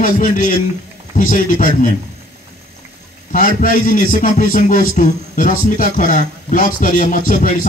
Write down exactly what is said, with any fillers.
husband in Fishery Department. Third prize in essay competition goes to Rasmita Khara, Block Stariya Matsya Pradi